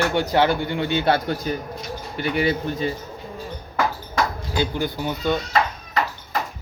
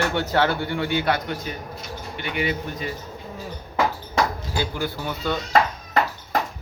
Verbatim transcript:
করছে, আরও দুজন ওদিকে কাজ করছে, কেটে কেটে খুলছে। এই পুরো সমস্ত